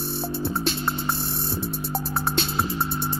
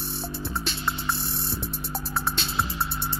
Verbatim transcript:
(no speech)